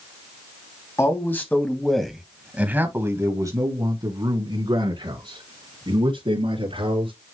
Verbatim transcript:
All was stowed away, and happily there was no want of room in Granite House, in which they might have housed